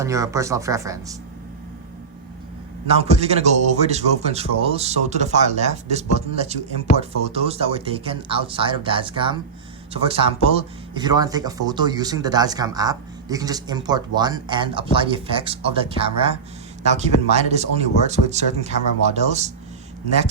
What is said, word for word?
on your personal preference. Now I'm quickly gonna go over this Rove controls. So to the far left, this button lets you import photos that were taken outside of Dadscam. So for example, if you don't want to take a photo using the Dadscam app, you can just import one and apply the effects of that camera. Now keep in mind that this only works with certain camera models. Next,